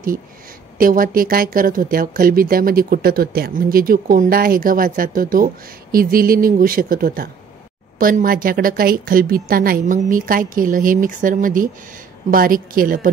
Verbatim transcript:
होती तेव्हा ते काय करत होत्या, खलबित्यामध्ये कुटत होत्या, म्हणजे जो कोंडा आहे गव्हाचा तो तो इझिली निघू शकत होता. पण माझ्याकडं काही खलबित्ता नाही, मग मी काय केलं, हे मिक्सरमध्ये बारीक केलं. पण